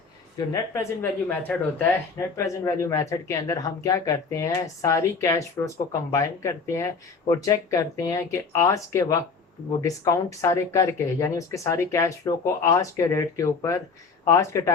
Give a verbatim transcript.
जो net present value method होता है, नेट प्रेजेंट वैल्यू मेथड के अंदर हम क्या करते हैं, सारी कैश फ्लोज को कंबाइन करते हैं और चेक करते हैं कि आज के वक्त वो डिस्काउंट सारे करके, यानी उसके सारी कैश फ्लो को आज के रेट के ऊपर, आज के